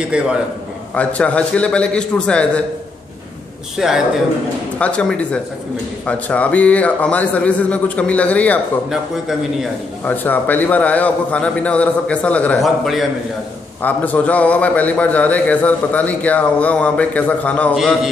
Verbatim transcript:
कई बार आ चुके हैं। अच्छा, हज के लिए पहले किस टूर से आए थे? उससे आए थे, हज कमेटी से। कमेटी। अच्छा, अभी हमारी सर्विसेज में कुछ कमी लग रही है आपको? ना, कोई कमी नहीं आ रही है। अच्छा, पहली बार आए हो, आपको खाना पीना वगैरह सब कैसा लग रहा है? बहुत बढ़िया मिल जाता है। आपने सोचा होगा मैं पहली बार जा रहे हैं, कैसा पता नहीं क्या होगा वहाँ पे, कैसा खाना होगा?